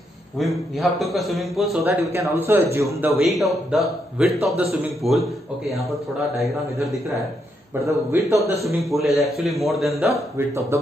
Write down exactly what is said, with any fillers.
We, we have took a swimming pool so that you can also assume the weight of the width of the swimming pool. Okay, यहाँ पर थोड़ा diagram इधर दिख रहा है, but the width of the swimming pool is actually more than the width of the